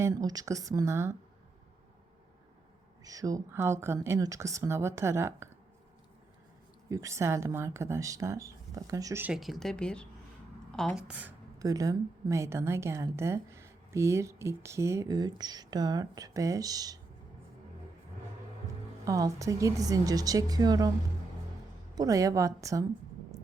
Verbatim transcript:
en uç kısmına, şu halkanın en uç kısmına batarak yükseldim arkadaşlar. Bakın şu şekilde bir alt bölüm meydana geldi. bir iki üç dört beş altı yedi zincir çekiyorum. Buraya battım.